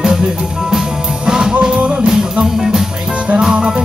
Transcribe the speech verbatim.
I hold a little long, wasted on a